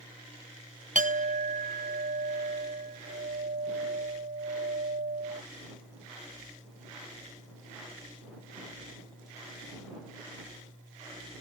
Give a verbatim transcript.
(no speech)